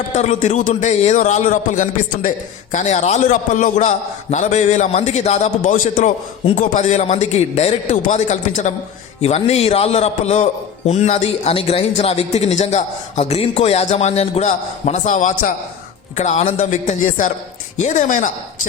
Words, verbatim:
ట్రాక్టర్లు తిరుగుతుంటే ఏదో రాళ్ళు రప్పలు కనిపిస్తుండే, కానీ ఆ రాళ్ళు రప్పల్లో కూడా నలభై వేల మందికి దాదాపు భవిష్యత్తులో ఇంకో పదివేల మందికి డైరెక్ట్ ఉపాధి కల్పించడం, ఇవన్నీ ఈ రాళ్ళ రప్పలో ఉన్నది అని గ్రహించిన ఆ వ్యక్తికి నిజంగా ఆ గ్రీన్ కో యాజమాన్యానికి కూడా మనసా వాచ ఇక్కడ ఆనందం వ్యక్తం చేశారు. ఏదేమైనా